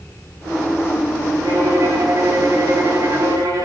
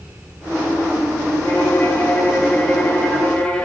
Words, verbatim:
(no speech)